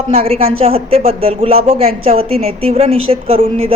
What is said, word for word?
नागरिकांच्या हत्येबद्दल गुलाबो गँगच्या वतीने तीव्र निषेध करून निदर्शने